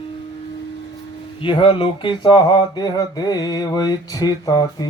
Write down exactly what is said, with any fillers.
इह लोकीचा हा देह देव इच्छिताती